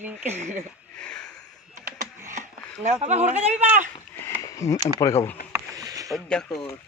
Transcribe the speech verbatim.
পরে খাবো।